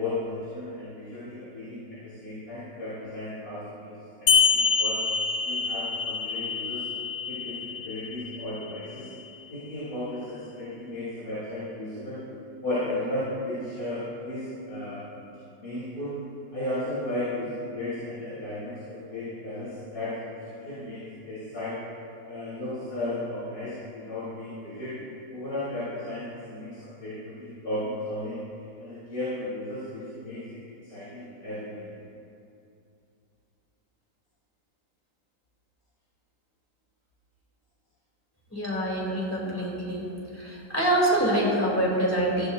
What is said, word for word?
both functional and visually appealing at the same time. Web design also mixes empathy because you have to consider users with different abilities or devices. Thinking about accessibility makes a website usable for everyone, which uh, is uh, meaningful. I also enjoy using grids and alignments to create balance. That distinction makes a site uh, looks uh, organized without being rigid. Overall, web design is a mix of creativity, problem solving, and the care for users, which makes it exciting and rewarding. Yeah, I agree completely. I also like how web design